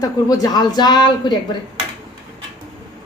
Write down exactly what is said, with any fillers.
করবো ঝাল ঝাল করে একবারে